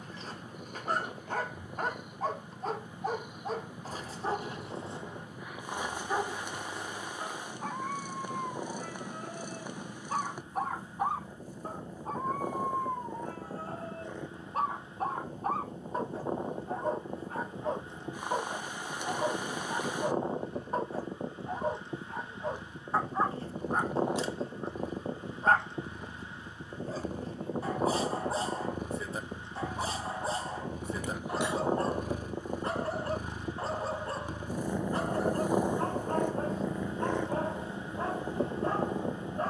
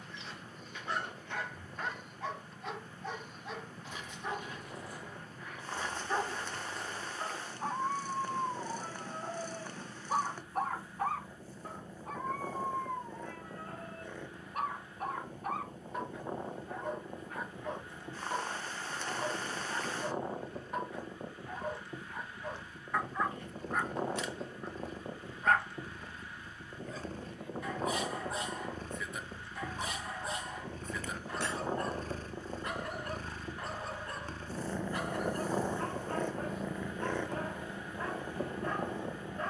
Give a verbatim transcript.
(no speech)